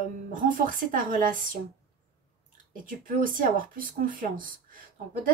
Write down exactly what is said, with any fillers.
euh, renforcer ta relation. Et tu peux aussi avoir plus confiance. Donc peut-être